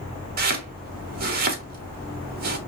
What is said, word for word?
(no speech)